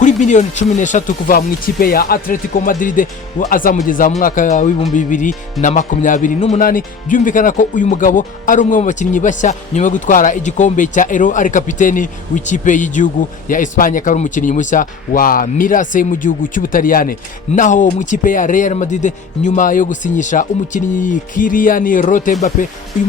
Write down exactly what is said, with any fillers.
kuri miliyoni cumi n'eshatu kuva mu ikipe ya Atletico Madrid azamugeza mu mwaka w'ibihumbi bibiri na makumyabiri n'umunani. Byumvikana ko uyu mugabo ari umwe mu bakinnyi bashya nyuma yo gutwara igikombe cya Euro, ari kapiteni w'ikipe y'igihugu ya Espagne, akaba ari umukinnyi mushya wa Mirase mu gihugu cy'Ubutaliyane. Naho mu ikipe ya Real Madrid nyuma yo gusinyisha umukinnyi Kylian Mbappe, uyu